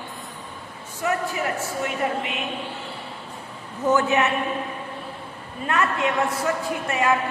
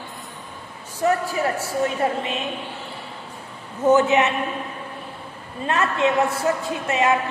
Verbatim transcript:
स्वच्छ रसोई घर में भोजन न केवल स्वच्छ ही तैयार